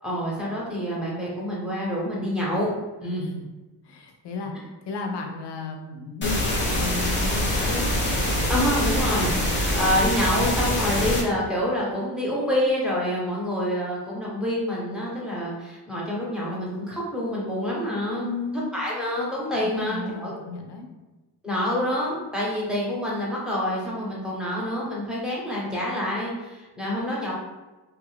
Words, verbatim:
Ờ, sau đó thì, à, bạn bè của mình qua rủ mình đi nhậu. Ừm. Thế là thế là bạn, ờ, định, ừm, đi nhậu Ờ, đúng rồi. Ờ, đi nhậu xong rồi đi là, kiểu là, cũng đi uống bia rồi, à, mọi người, ờ, cũng động viên mình á, tức là ngồi trong lúc nhậu là mình cũng khóc luôn, mình buồn lắm mà, thất bại mà, tốn tiền mà, công trời nhận, ơi. công nhận đấy. Nợ đó, tại vì tiền của mình là mất rồi, xong rồi mình còn nợ nữa, mình phải ráng làm trả lại, là hôm đó nhậu